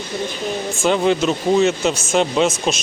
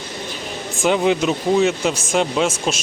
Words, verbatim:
Це ви друкуєте все безкоштовно?